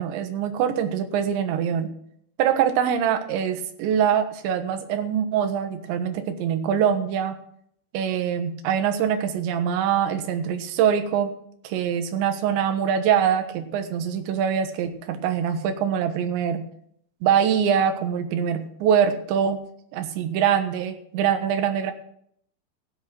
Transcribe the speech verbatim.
No, es muy corto, incluso puedes ir en avión. Pero Cartagena es la ciudad más hermosa, literalmente, que tiene Colombia. Eh, hay una zona que se llama el Centro Histórico, que es una zona amurallada, que pues no sé si tú sabías que Cartagena fue como la primer bahía, como el primer puerto, así grande, grande, grande, grande.